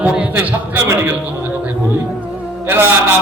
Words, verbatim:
Satkhira medical কলেজের কথাই বলি, এরা